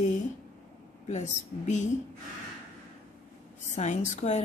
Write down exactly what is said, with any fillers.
A plus B sin square